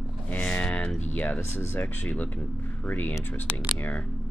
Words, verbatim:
And yeah, this is actually looking pretty interesting here.